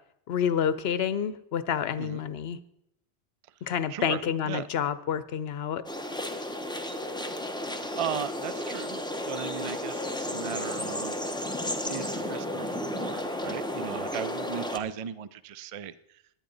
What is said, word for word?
relocating without any Mhm. money, kind of Sure, banking on a yeah. job working out. Uh, that's true, but I mean, I guess it's a matter of seeing the risk before the reward, right? You know, like, I wouldn't advise anyone to just say